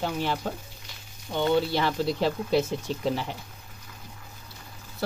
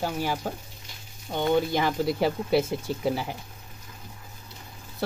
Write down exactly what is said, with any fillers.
हूँ यहाँ पर, और यहाँ पर देखिए आपको कैसे चेक करना है।